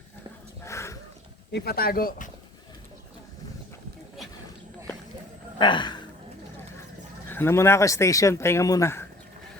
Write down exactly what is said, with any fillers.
Ipatago. Ah. Ano muna ako, station, pahinga muna.